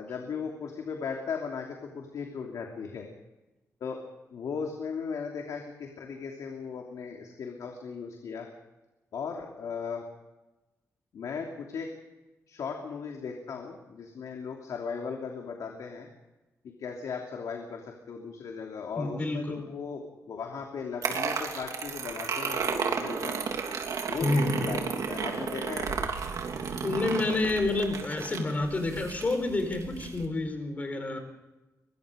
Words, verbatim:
जब भी वो कुर्सी पे बैठता है बना के तो कुर्सी ही टूट जाती है। तो वो उसमें भी मैंने देखा कि किस तरीके से वो अपने स्किल का उसने यूज किया। और अ, मैं कुछ एक शॉर्ट मूवीज देखता हूँ जिसमें लोग सर्वाइवल का जो बताते हैं कि कैसे आप सरवाइव कर सकते हो दूसरे जगह, और उसमें जो बिल्कुल। वो वहां पे लकड़ियों को काट के जो बनाते हैं अपने घर वगैरह, वो देखने हम्म। लायक होता है। आपने देखे हैं कभी? नहीं, मैंने मतलब ऐसे बनाते देखा, शो भी देखे कुछ मूवीज वगैरह।